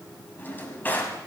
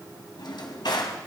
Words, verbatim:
(no speech)